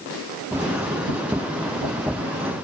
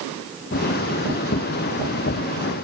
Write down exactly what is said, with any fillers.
(no speech)